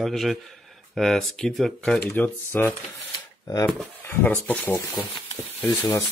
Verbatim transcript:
Также э, скидка идет за э, распаковку. Здесь у нас